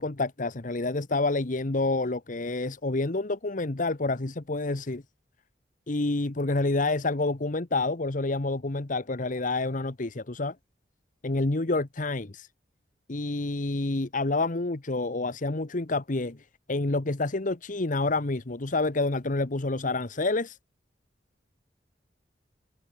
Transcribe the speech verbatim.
contactaste, en realidad estaba leyendo lo que es, o viendo un documental, por así se puede decir, y porque en realidad es algo documentado, por eso le llamo documental, pero en realidad es una noticia, tú sabes, en el New York Times, y hablaba mucho o hacía mucho hincapié en lo que está haciendo China ahora mismo. Tú sabes que Donald Trump le puso los aranceles.